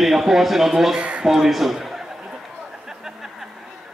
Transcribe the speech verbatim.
Jeg får også en område, Paul Eso.